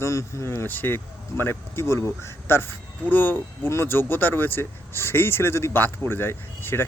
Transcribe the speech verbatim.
সে মানে কি বলবো, তার পুরো পূর্ণ যোগ্যতা রয়েছে, সেই ছেলে যদি বাদ পড়ে যায় সেটা